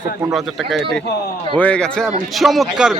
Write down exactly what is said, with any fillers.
পনেরো হাজার টাকা এটি হয়ে গেছে এবং চমৎকার